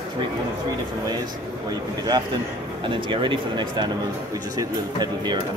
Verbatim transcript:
three, one of three different ways where you can be drafting, and then to get ready for the next animal, we just hit a little pedal here. And